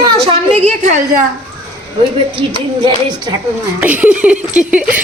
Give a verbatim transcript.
সামনে গিয়ে খেল যা ওই কি ডেঞ্জারাস ঠাকুমা